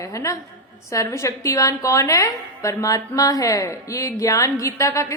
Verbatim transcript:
है ना। सर्वशक्तिवान कौन है? परमात्मा है। ये ज्ञान गीता का